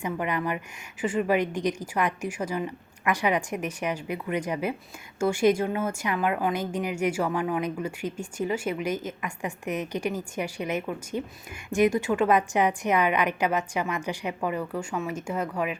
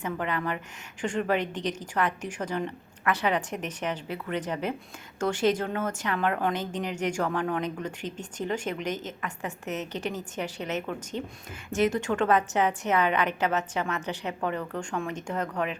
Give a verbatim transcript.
ডিসেম্বরে আমার শ্বশুরবাড়ির দিকে কিছু আত্মীয় স্বজন আসার আছে, দেশে আসবে, ঘুরে যাবে। তো সেই জন্য হচ্ছে আমার অনেক দিনের যে জমানো অনেকগুলো থ্রি পিস ছিল সেগুলোই আস্তে আস্তে কেটে নিচ্ছি আর সেলাই করছি। যেহেতু ছোট বাচ্চা আছে আর আরেকটা বাচ্চা মাদ্রাসায় পড়ে, ওকেও সময় দিতে হয় ঘরের